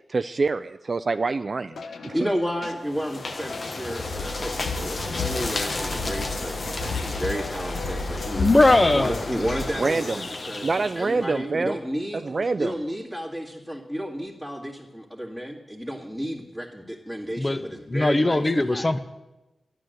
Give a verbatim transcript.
to share it. So it's like, why are you lying? You know why? You want to share it. Very talented. Bruh. He wanted that. Random. Not as random, man. You don't need, That's random. You don't need validation from. You don't need validation from other men, and you don't need recommendation. But, but it's no, you don't need it. But some